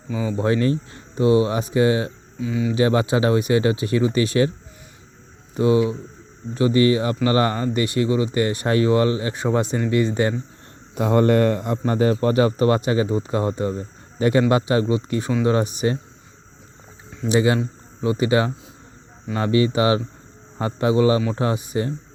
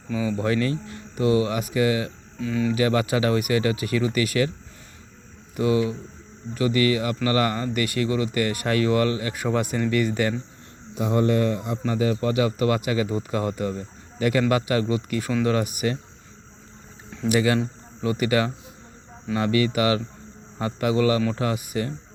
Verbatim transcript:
কোনো ভয় নেই। তো আজকে যে বাচ্চাটা হয়েছে এটা হচ্ছে হিরু তেইশের। তো যদি আপনারা দেশি গরুতে শাহিওয়াল একশো পার্সেন্ট বীজ দেন তাহলে আপনাদের পর্যাপ্ত বাচ্চাকে দুধ খাওয়াতে হবে। দেখেন বাচ্চার গ্রোথ কী সুন্দর আসছে, দেখেন লতিটা, নাভি, তার হাত পাগুলা মোটা আসছে।